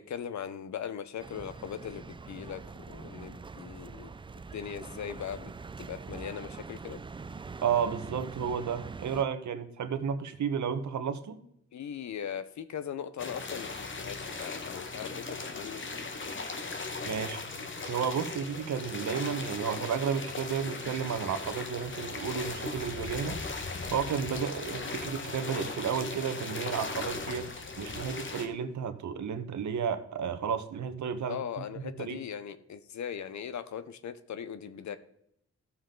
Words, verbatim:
نتكلم عن بقى المشاكل والعقبات اللي بتجيلك، وإن الدنيا ازاي بقى بتبقى مليانة مشاكل كده. اه بالظبط، هو ده. ايه رأيك؟ يعني تحب تناقش فيه لو انت خلصته؟ في في كذا نقطة أنا أصلا ما فهمتهاش، فلو تعرف أنت تفهمني. ماشي. هو بص يا سيدي، كانت دايما يعني هو كان اغلب الكتاب دايما بيتكلم عن العقبات زي ما انت بتقول والمشاكل اللي بتواجهنا. فهو كان بدأ فكرة الكتاب بدأت في الأول كده بإن هي العقبات ديت مش نهاية الطريق اللي انت هت... اللي انت اللي هي آه خلاص نهاية الطريق بتاعتك اه، أنا نهاية الحتة دي الطريق. يعني ازاي، يعني ايه العقبات مش نهاية الطريق ودي البداية؟